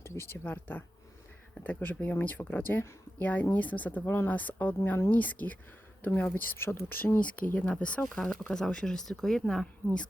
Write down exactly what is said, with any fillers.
Oczywiście warta tego, żeby ją mieć w ogrodzie. Ja nie jestem zadowolona z odmian niskich. Tu miało być z przodu trzy niskie, jedna wysoka, ale okazało się, że jest tylko jedna niska.